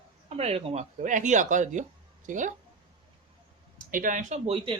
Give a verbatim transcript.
আমরা এরকম আঁকতে হবে, একই আঁকা যদিও, ঠিক আছে। এটা অনেক সময় বইতে